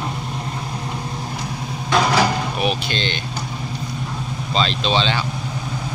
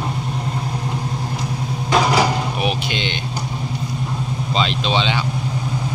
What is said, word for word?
โอเคปล่อยตัวแล้ว